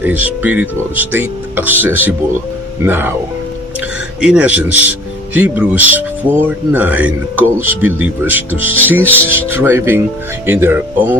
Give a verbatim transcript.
a spiritual state accessible now. In essence, Hebrews four nine calls believers to cease striving in their own